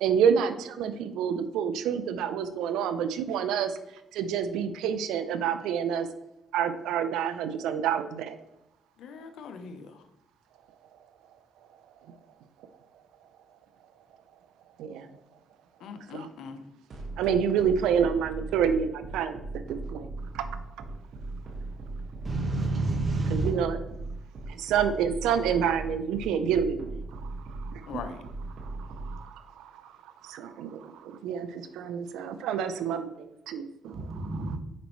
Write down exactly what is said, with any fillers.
and you're not telling people the full truth about what's going on, but you want us to just be patient about paying us our, our nine hundred something dollars back. Girl, go to hell. Yeah. Mm-mm-mm. I mean, you're really playing on my maturity and my kindness at this point. Because, you know, in some, in some environments, you can't get away with it. Right. So, yeah, just find this out. I found out some other things, too.